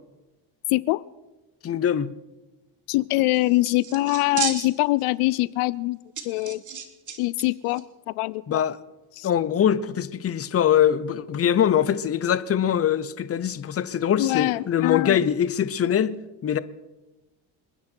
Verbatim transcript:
C'est quoi? Kingdom. Qui- euh, j'ai pas, j'ai pas regardé, j'ai pas lu. Donc, euh, c'est c'est quoi? Ça parle de quoi? Bah, en gros, pour t'expliquer l'histoire euh, bri- brièvement, mais en fait, c'est exactement euh, ce que tu as dit. C'est pour ça que c'est drôle. C'est Ouais. le manga, Ah, il est exceptionnel, mais